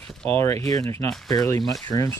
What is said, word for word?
all right here, and there's not barely much room.